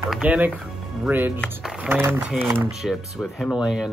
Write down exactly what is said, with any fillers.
Organic ridged plantain chips with Himalayan